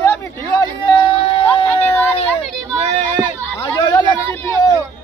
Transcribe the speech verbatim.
मिठी वाली है।